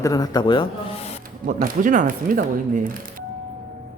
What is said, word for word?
만들어놨다고요? 뭐 나쁘진 않았습니다, 고객님.